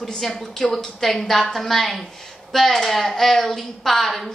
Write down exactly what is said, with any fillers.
por exemplo, que eu aqui tenho, dá também para uh, limpar